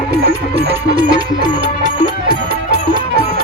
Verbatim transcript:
(no speech)